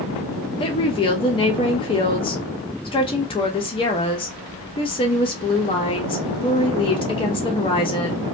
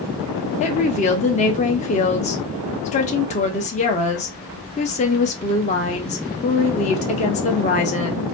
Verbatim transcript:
It revealed the neighboring fields stretching toward the Sierras, whose sinuous blue lines were relieved against the horizon